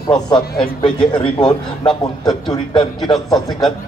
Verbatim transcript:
Prasad M B J ribut namun tercuri dan kita saksikan